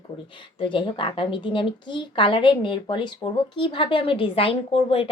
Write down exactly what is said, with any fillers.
করি। তো যাই হোক, আগামী দিনে আমি কি কালারের নেল পলিশ পরবো, কিভাবে আমি ডিজাইন করব, এটা